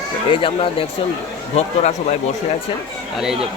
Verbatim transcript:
এই যে আমরা দেখছেন ভক্তরা সবাই বসে আছেন, আর এই যে